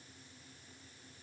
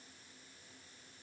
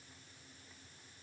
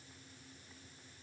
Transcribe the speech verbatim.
(no speech)